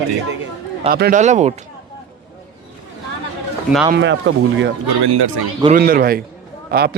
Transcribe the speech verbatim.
आपने डाला वोट? नाम मैं आपका भूल गया। गुरविंदर सिंह। गुरविंदर भाई, आप